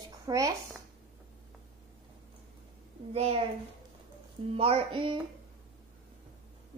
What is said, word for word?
Chris. There's Martin.